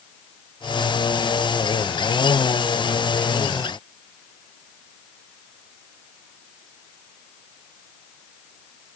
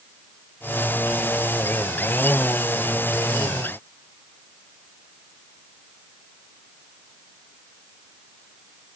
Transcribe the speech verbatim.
(no speech)